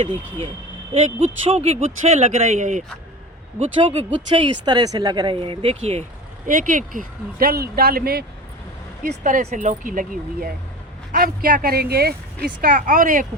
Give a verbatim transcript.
देखिए एक गुच्छों की गुच्छे लग रहे हैं, गुच्छों के गुच्छे इस तरह से लग रहे हैं। देखिए एक एक डल डाल में इस तरह से लौकी लगी हुई है। अब क्या करेंगे, इसका और एक